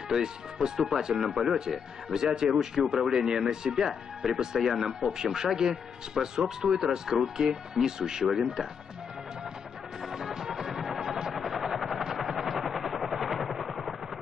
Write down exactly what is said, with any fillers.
То есть в поступательном полете взятие ручки управления на себя при постоянном общем шаге способствует раскрутке несущего винта.